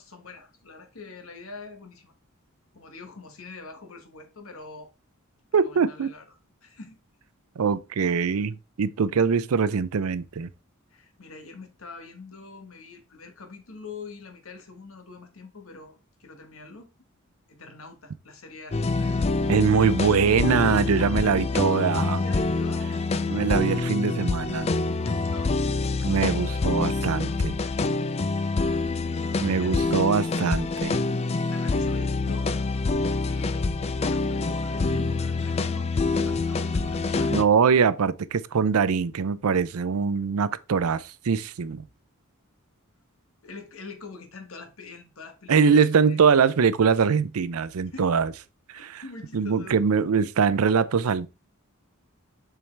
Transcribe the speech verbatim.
son buenas. La verdad es que la idea es buenísima. Como digo, es como cine de bajo presupuesto, pero recomendable, la verdad. Ok. ¿Y tú qué has visto recientemente? Mira, ayer me estaba viendo, me vi el primer capítulo y la mitad del segundo, no tuve más tiempo, pero quiero terminarlo. Eternauta, la serie de... Es muy buena, yo ya me la vi toda. Me la vi el fin de semana. Me gustó bastante. Me gustó bastante. No, y aparte que es con Darín, que me parece un actoracísimo. Él, él como que está en todas las, pe- en todas las películas Él está en todas las argentinas. películas argentinas, en todas. Muy chistoso Porque eso. me- está en Relatos Salvajes.